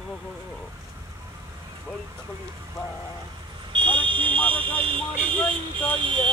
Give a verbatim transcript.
बड़ी तकलीफ बा। अरे की मर गई मर गई तो ये